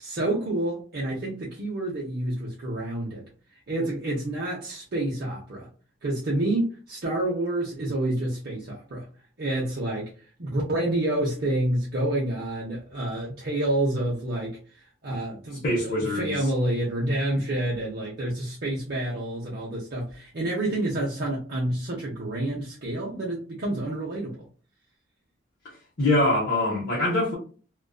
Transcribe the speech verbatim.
So cool, and I think the keyword that you used was grounded. It's it's not space opera, because to me, Star Wars is always just space opera. It's like grandiose things going on, uh, tales of like uh, Space wizards. family and redemption, and like there's space battles and all this stuff, and everything is on, on such a grand scale that it becomes unrelatable. Yeah, um, like I'm definitely